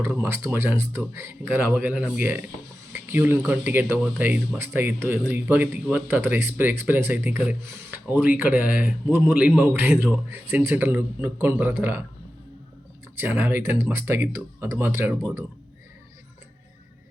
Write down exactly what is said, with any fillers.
ಮಸ್ತ್ ಮಜಾ ಅನಿಸ್ತು. ಯಾಕಂದ್ರೆ ಅವಾಗೆಲ್ಲ ನಮಗೆ ಕ್ಯೂ ನಿಂತ್ಕೊಂಡು ಟಿಕೆಟ್ ತೊಗೋತಾ ಇದು ಮಸ್ತಾಗಿತ್ತು. ಅಂದರೆ ಇವಾಗ ಇವತ್ತು ಆ ಥರ ಎಕ್ಸ್ಪೀರಿ ಎಕ್ಸ್ಪೀರಿಯೆನ್ಸ್ ಐತಿ. ಯಾಕಂದರೆ ಅವರು ಈ ಕಡೆ ಮೂರು ಮೂರು ಲೈನ್ ಮಾಡ್ಬಿಟ್ಟಿದ್ರು ಸೆಂಟ್ ಸೆಂಟ್ರಲ್ಲಿ ನುಗ್ ನುಗ್ಕೊಂಡು ಬರೋ ಥರ. ಚೆನ್ನಾಗೈತೆ ಅಂತ ಮಸ್ತಾಗಿತ್ತು, ಅದು ಮಾತ್ರ ಹೇಳ್ಬೋದು.